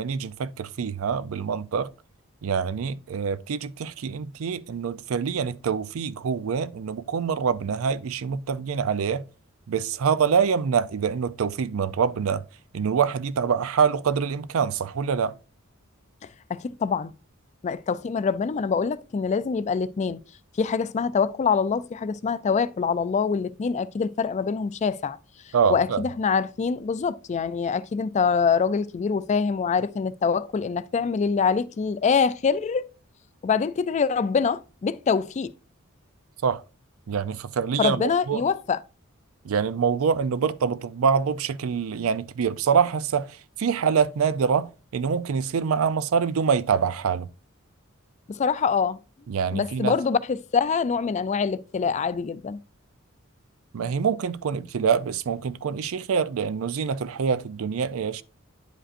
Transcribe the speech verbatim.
نيجي نفكر فيها بالمنطق، يعني آه، بتيجي بتحكي انت انه فعليا التوفيق هو انه بكون من ربنا، هاي اشي متفقين عليه. بس هذا لا يمنع اذا انه التوفيق من ربنا انه الواحد يتعب على حاله قدر الامكان، صح ولا لا؟ اكيد طبعا. ما التوفيق من ربنا، ما انا بقول لك ان لازم يبقى الاثنين. في حاجه اسمها توكل على الله وفي حاجه اسمها تواكل على الله، والاثنين اكيد الفرق ما بينهم شاسع. اه واكيد فاهم. احنا عارفين بالظبط، يعني اكيد انت راجل كبير وفاهم وعارف ان التوكل انك تعمل اللي عليك للاخر وبعدين تدعي ربنا بالتوفيق، صح. يعني ففعليا فربنا الموضوع، يوفق. يعني الموضوع انه بيرتبط ببعضه بشكل يعني كبير بصراحة. هسه في حالات نادرة انه ممكن يصير معاه مصاري بدون ما يتعب على حاله. بصراحه اه. يعني في بس ناس، برضو بحسها نوع من انواع الابتلاء عادي جدا. ما هي ممكن تكون ابتلاء بس ممكن تكون اشي خير، لانه زينة الحياة الدنيا ايش؟